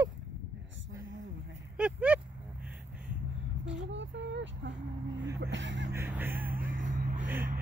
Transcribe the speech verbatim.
For the first time.